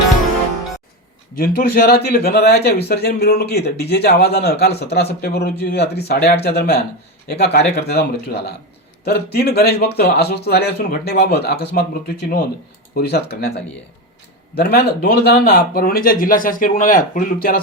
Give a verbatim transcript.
जिंतूर शहरातील गणरायाच्या विसर्जन मिरवणुकीत डीजेच्या आवाजानं काल सतरा सप्टेंबर रोजी रात्री साडेआठच्या दरम्यान एका कार्यकर्त्याचा मृत्यू झाला, तर तीन गणेश भक्त अस्वस्थ झाले असून घटनेबाबत अकस्मात मृत्यूची नोंद पोलिसात करण्यात आली आहे. दरम्यान दोन जणांना परभणीच्या जिल्हा शासकीय रुग्णालयात पुढील उपचारासाठी